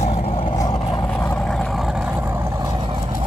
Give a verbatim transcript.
(no speech)